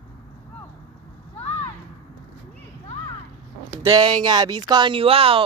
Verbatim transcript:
Dang, Abby, he's calling you out.